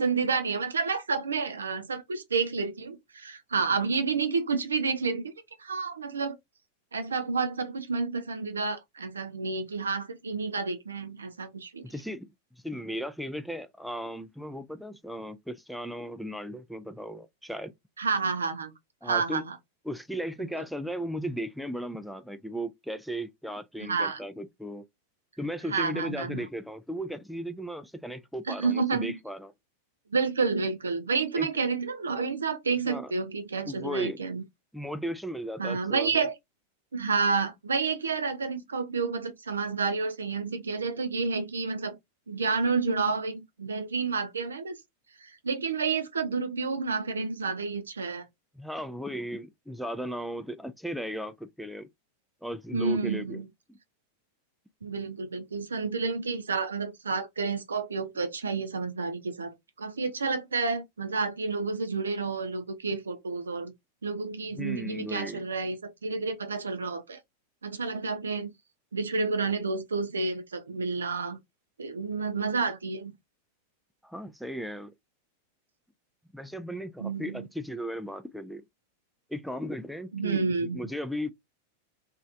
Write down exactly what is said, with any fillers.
पसंदीदा नहीं है, मतलब मैं सब में अ, सब कुछ देख लेती हूँ। हाँ, अब ये भी नहीं कि कुछ भी देख लेती हूँ, लेकिन हाँ, मतलब ऐसा बहुत सब कुछ मन पसंदीदा ऐसा भी नहीं है कि हाँ, सिर्फ़ इन्हीं का देखना है, ऐसा कुछ भी नहीं। जैसे जैसे मेरा फेवरेट है, अम, तुम्हें वो पता है, अ, क्रिस्टियानो रोनाल्डो, तुम्हें पता होगा शायद। हाँ, हाँ, हाँ, हाँ। हाँ, हाँ, तो हाँ, हाँ। उसकी लाइफ में क्या चल रहा है वो मुझे देखने में बड़ा मजा आता है कि वो कैसे क्या ट्रेन करता है हाँ। खुद को। तो मैं सोशल हाँ, मीडिया हाँ, पे हाँ, जाके देख हाँ। लेता हूँ, तो वो एक अच्छी चीज है कि मैं उससे कनेक्ट हो पा रहा हूँ, मैं उससे देख पा रहा हूँ। बिल्कुल, बिल्कुल। वही तो मैं एक, कह रही थी ना, ब्लॉगिंग से आप देख हाँ, सकते हो कि क्या चल रहा है, वही क्या नहीं। मोटिवेशन मिल जाता है हाँ, थोड़ा वही है। सा। हाँ, वही है कि यार अगर इसका उपयोग मतलब समझदारी और संयम से किया जाए तो ये है कि मतलब ज्ञान और जुड़ाव एक बेहतरीन माध्यम है बस। लेकिन वही इसका दुरुपयोग ना करें तो ज्यादा ही अच्छा है। हाँ, वही, ज्यादा ना हो तो अच्छा ही रहेगा खुद के लिए और लोगों के लिए भी। हम्म। बिल्कुल, बिल्कुल। संतुलन के हिसाब मतलब साथ करें इसका उपयोग तो अच्छा ही है, समझदारी के साथ। काफ़ी अच्छा लगता है, मज़ा आती है, लोगों से जुड़े रहो, लोगों के फ़ोटोज़ और लोगों की ज़िंदगी हम्म, में क्या वही। चल रहा है, ये सब धीरे-धीरे पता चल रहा होता है। अच्छा लगता है अपने बिछड़े पुराने दोस्तों से मतलब मिलना, म मज़ा आती है। हाँ, सही है। वैसे अपन ने काफी हुँ। अच्छी चीजों के बारे में बात कर ली। एक काम करते हैं हुँ, कि हुँ। मुझे अभी